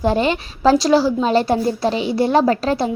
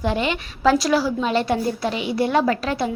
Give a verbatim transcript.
ತಾರೆ ಪಂಚಲೋಹದ ಮಳೆ ತಂದಿರ್ತಾರೆ ಇದೆಲ್ಲ ಭಟ್ರೆ ತಂದು